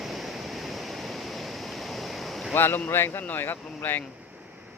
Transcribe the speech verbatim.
ว่าลมแรงสักหน่อยครับลมแรง